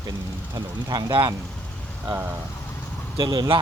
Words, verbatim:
เป็นถนนทางด้านเจริญราษฎร์